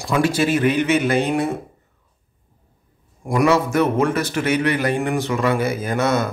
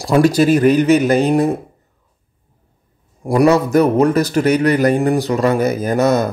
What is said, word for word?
Pondicherry railway line one of the oldest railway லைன்னு சொல்கிறாங்க. ஏன்னா